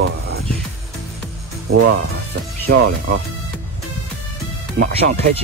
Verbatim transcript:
我去，哇塞，漂亮啊！马上开启。